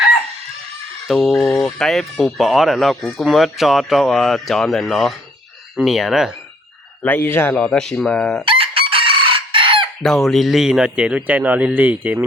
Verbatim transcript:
tụ cái phụ bỏ này nó cũng cũng mới cho cho chọn này nó nhẹ nè lấy ra lò ta xí mà đầu lì lì nó chạy lúc chạy nó lì lì chạy